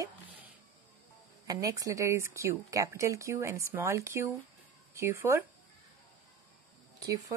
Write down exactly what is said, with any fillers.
And next letter is Q, capital Q and small q. Q for Q for